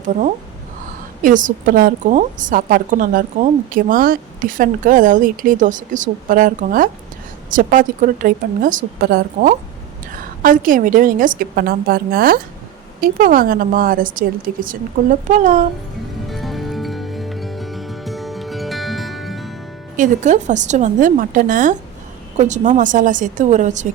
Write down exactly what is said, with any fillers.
அப்புறம் இது சூப்பராக இருக்கும், சாப்பாடுக்கும் நல்லாயிருக்கும், முக்கியமாக டிஃபனுக்கு அதாவது இட்லி தோசைக்கு சூப்பராக இருக்குங்க. சப்பாத்தி கூட ட்ரை பண்ணுங்கள், சூப்பராக இருக்கும். அதுக்கு என் வீடியோவை நீங்கள் ஸ்கிப் பண்ணாமல் பாருங்கள். இப்போ வாங்க நம்ம அரஸ்ட் ஹெல்த்தி கிச்சனுக்குள்ளே போகலாம். இதுக்கு ஃபஸ்ட்டு வந்து மட்டனை கொஞ்சமாக மசாலா சேர்த்து ஊற வச்சு